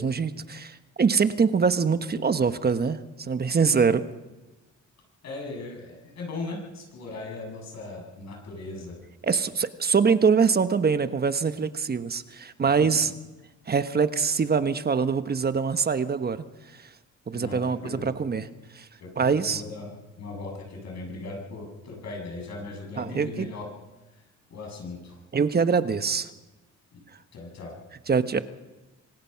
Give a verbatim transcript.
do jeito. A gente sempre tem conversas muito filosóficas, né? Sendo bem sincero. É, é bom, né? Explorar aí a nossa natureza. É so- sobre introversão também, né? Conversas reflexivas. Mas, reflexivamente falando, eu vou precisar dar uma saída agora. Vou precisar pegar Não, uma coisa para tranquilo. comer. Eu também vou Mas, dar uma volta aqui também. Obrigado por trocar ideia. Já me ajudou a ah, eu entender que, melhor o assunto. eu que agradeço. Tchau, tchau. Tchau, tchau.